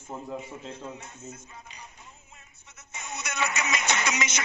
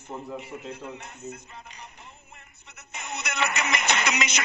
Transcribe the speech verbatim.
sponsor, so title.